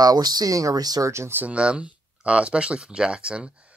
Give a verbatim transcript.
Uh, we're seeing a resurgence in them, uh, especially from Jackson.